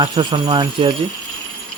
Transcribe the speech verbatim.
ମାଛ ସନ୍ମା ଆଣିଛି ଆଜି